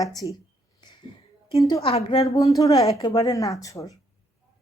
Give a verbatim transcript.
আছি, কিন্তু আগ্রার বন্ধুরা একেবারে নাছোড়।